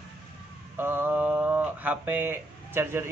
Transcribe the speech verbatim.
uh, H P charger